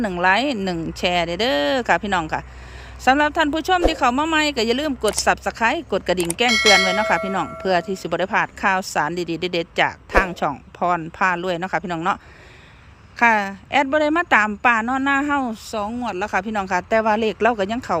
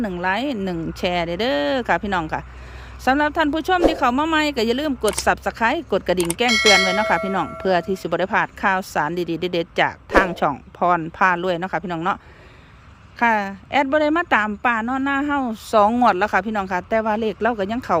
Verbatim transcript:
หนึ่งไลค์หนึ่งแชร์เด้อค่ะพี่น้องค่ะสำหรับท่านผู้ชมที่เข้ามาใหม่ก็อย่าลืมกด ซับสไครบ์ กดกระดิ่งแจ้งเตือนไว้นะคะพี่น้องเพื่อที่จะบ่ได้พลาดข่าวสารดีๆเด็ดๆจากทางช่องพรพารวยนะคะพี่น้องเนาะค่ะแอดบ่ได้มาตามป่านอนหน้าเฮาสองงวดแล้วค่ะพี่น้องค่ะแต่ว่าเลขเราก็ยังเข้า